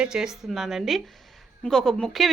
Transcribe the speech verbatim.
చేస్తున్నానండి. ఇంకొక ముఖ్య